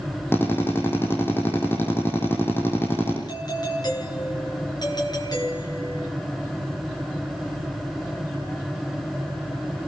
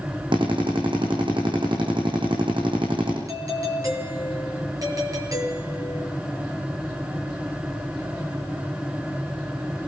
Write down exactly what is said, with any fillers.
(no speech)